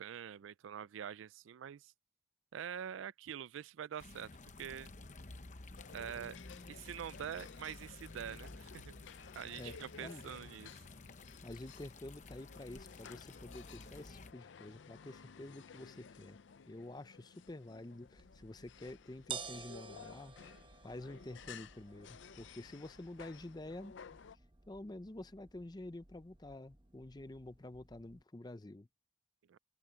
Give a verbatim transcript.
câmbio, então numa viagem assim, mas é aquilo, ver se vai dar certo, porque é, e se não der, mas e se der, né? A gente é, fica pensando é. nisso. Mas o intercâmbio tá aí pra isso, pra você poder testar esse tipo de coisa, pra ter certeza do que você quer. Eu acho super válido, se você quer ter intenção de morar lá, faz o intercâmbio primeiro, porque se você mudar de ideia, pelo menos você vai ter um dinheirinho pra voltar, um dinheirinho bom pra voltar no, pro Brasil.